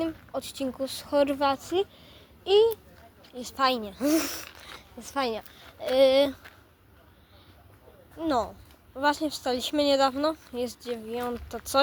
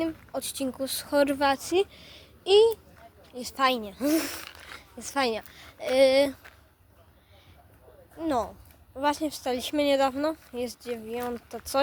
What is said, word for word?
tym odcinku z Chorwacji i jest fajnie. Jest fajnie. Yy, no, właśnie wstaliśmy niedawno, jest dziewiąta coś.